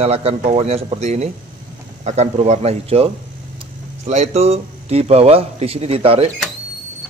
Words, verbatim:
Nyalakan powernya seperti ini, akan berwarna hijau. Setelah itu di bawah di sini ditarik,